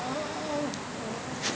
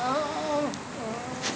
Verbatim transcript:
(no speech)